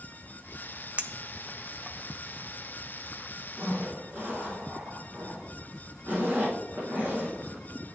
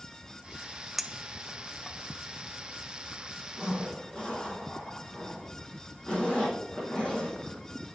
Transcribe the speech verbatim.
(no speech)